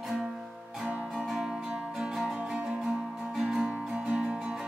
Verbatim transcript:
(no speech)